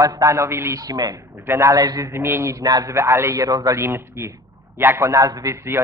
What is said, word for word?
Postanowiliśmy, że należy zmienić nazwę Alei Jerozolimskich jako nazwy Syjonistów.